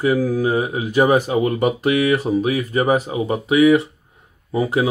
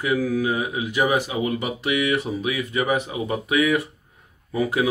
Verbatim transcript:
ممكن الجبس أو البطيخ، نضيف جبس أو بطيخ، ممكن